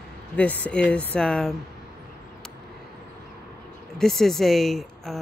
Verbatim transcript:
This is um, this is a uh,